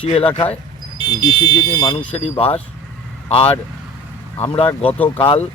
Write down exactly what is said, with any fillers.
এলাকায় কৃষিজীবী মানুষেরই বাস। আর আমরা গতকাল